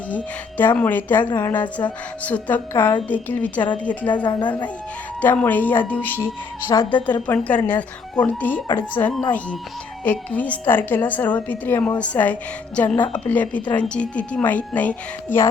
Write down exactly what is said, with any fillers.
नाही, त्यामुळे त्या ग्रहणाचा सूतक काळ देखील विचारात घेतला जाणार नाही. त्यामुळे या दिवशी श्राद्ध तर्पण करण्यास कोणतीही अडचण नाही. एकवीस तारखेला सर्व पितृ अमावस्या आहे. ज्यांना आपल्या पितरांची तिथी माहीत नाही या